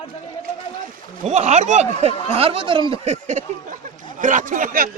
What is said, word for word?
हारबो हारबो तर राजू काका